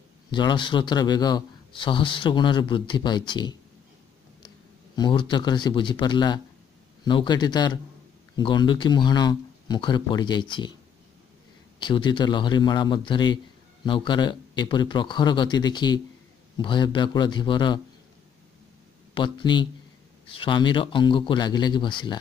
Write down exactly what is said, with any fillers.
ଜଳସ୍ରୋତର ବେଗ ସହସ୍ର ଗୁଣରେ ବୃଦ୍ଧି ପାଇଛି। ମୁହୂର୍ତ୍ତକରେ ସେ ବୁଝିପାରିଲା ନୌକାଟି ତାର ଗଣ୍ଡୁକି ମୁହାଣ ମୁଖରେ ପଡ଼ିଯାଇଛି। କ୍ଷୁଧିତ ଲହରୀମାଳା ମଧ୍ୟରେ ନୌକାର ଏପରି ପ୍ରଖର ଗତି ଦେଖି ଭୟବ୍ୟାକୁଳ ଧୀବର ପତ୍ନୀ ସ୍ୱାମୀର ଅଙ୍ଗକୁ ଲାଗି ଲାଗି ବସିଲା।